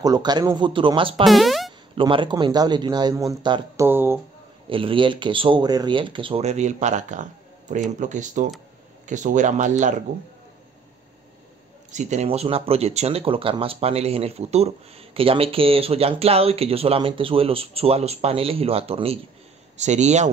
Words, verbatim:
colocar en un futuro más páginas, lo más recomendable es de una vez montar todo el riel, que sobre riel, que sobre riel para acá. Por ejemplo, que esto, que esto fuera más largo. Si tenemos una proyección de colocar más paneles en el futuro, que ya me quede eso ya anclado y que yo solamente sube los, suba los paneles y los atornille. Sería un